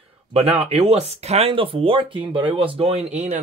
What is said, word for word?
But now it was kind of working, but it was going in and